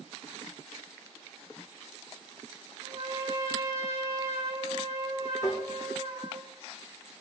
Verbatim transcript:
(no speech)